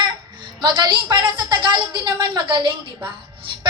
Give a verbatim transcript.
Magaling, para sa Tagalog din naman magaling, di ba?